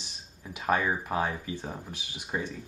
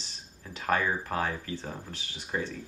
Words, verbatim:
entire pie of pizza, which is just crazy.